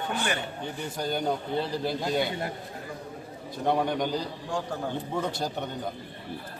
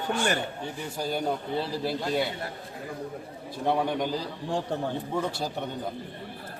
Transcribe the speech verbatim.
ಈ ದಿವಸ ಏನು ಪಿ ಎಲ್ ಡಿ ಬ್ಯಾಂಕಿಗೆ ಚುನಾವಣೆಯಲ್ಲಿ ಇಬ್ಬರು ಕ್ಷೇತ್ರದಿಂದ